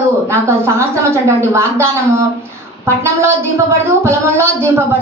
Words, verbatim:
నాకు సమస్తం వచ్చినటువంటి వాగ్దానము, పట్టణంలో దింపబడదు, పొలంలో దింపబడదు.